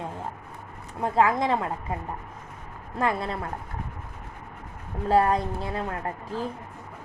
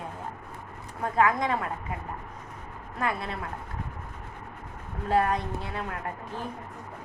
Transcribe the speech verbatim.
നമുക്ക് അങ്ങനെ മടക്കണ്ട, എന്നാൽ അങ്ങനെ മടക്കാം. നമ്മൾ ഇങ്ങനെ മടക്കി